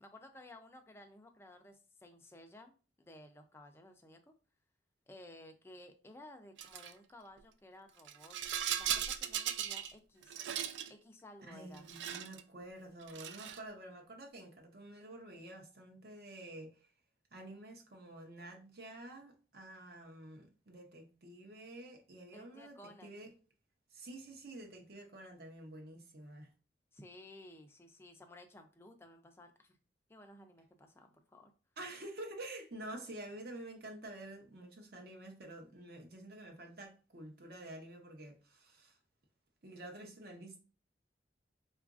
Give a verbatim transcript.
Me acuerdo que había uno que era el mismo creador de Saint Seiya, de los Caballeros del Zodíaco, eh, que era de como de un caballo que era robot. Me acuerdo que el nombre tenía X, X algo era. Ay, no me acuerdo, no me acuerdo, pero me acuerdo que en Cartoon Network veía bastante de animes como Nadja, um, Detective, y había uno Detective Conan. detective, sí, sí, sí, Detective Conan también buenísima. Sí, sí, sí, Samurai Champloo también pasaban. Ah, qué buenos animes que pasaban, por favor. No, sí, a mí también me encanta ver muchos animes, pero me- yo siento que me falta cultura de anime porque... Y la otra es una lista